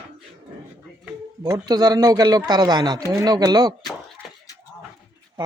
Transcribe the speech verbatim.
Vote তো যারা নৌকার লোক তারা যায় না, তুমি নৌকার লোক।